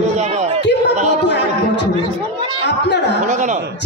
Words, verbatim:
কিংবা গত এক বছরে আপনারা